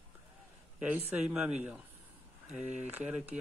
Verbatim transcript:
É isso aí, meu amigão. É, quero aqui